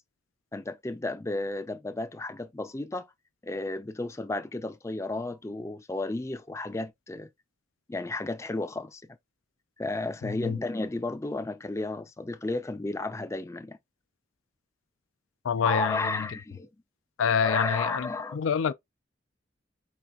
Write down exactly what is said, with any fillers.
فأنت بتبدأ بدبابات وحاجات بسيطة، آآ بتوصل بعد كده لطيارات وصواريخ وحاجات يعني حاجات حلوة خالص يعني. ف فهي التانية دي برضه أنا كان ليّا صديق ليّا كان بيلعبها دايمًا يعني. والله يعني جميل جدًا. آآ يعني أنا عايز أقول لك